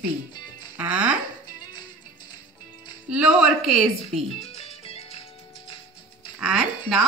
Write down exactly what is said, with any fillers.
b and lowercase b. And now